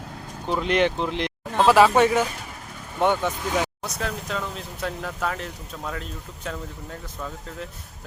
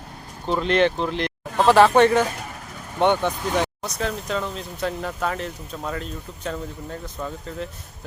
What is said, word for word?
कुर्ली आहे कुर्ली. पप्पा दाखवा इकडं बघा कसली गाय. नमस्कार मित्रांनो, मी तुमचा निनाद तांडेल तुमच्या मराठी यूट्यूब चॅनलमध्ये पुन्हा एकदा स्वागत करतोय.